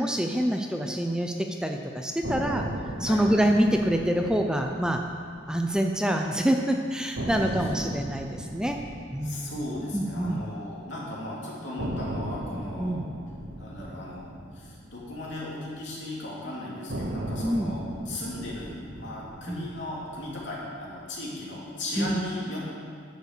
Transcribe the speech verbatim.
もし変な人が侵入してきたりとかしてたら、そのぐらい見てくれてる方がまあ安全っちゃ安全なのかもしれないですね。そうですね。あのなんかまあちょっと思ったのは、この、なんだろう、あのどこまでお聞きしていいかわかんないんですけど、なんかその住んでる、まあ、国の国とか地域の治安によって